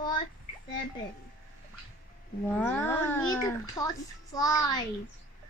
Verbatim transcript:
Four, seven. Wow. You need to plus five.